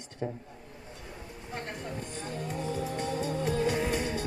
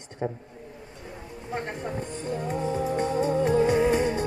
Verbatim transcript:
Stefan.